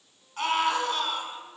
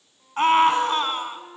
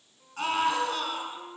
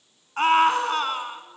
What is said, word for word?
Ah!